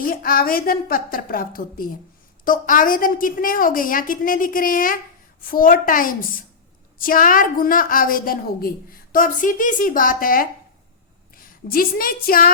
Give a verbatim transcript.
ये आवेदन पत्र प्राप्त होती है। तो आवेदन कितने हो गए, यहाँ कितने दिख रहे हैं, फोर टाइम्स, चार गुना आवेदन हो गए। तो अब सीधी सी बात है, जिसने चार